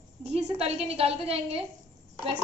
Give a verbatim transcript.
घी से तल के निकालते जाएंगे। वैसे